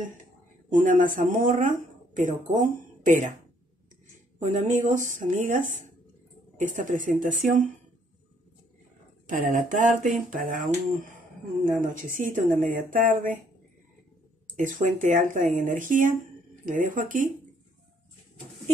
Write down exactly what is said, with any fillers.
Una mazamorra, pero con pera. Bueno, amigos, amigas, esta presentación para la tarde, para un, una nochecita, una media tarde, es fuente alta en energía. Le dejo aquí.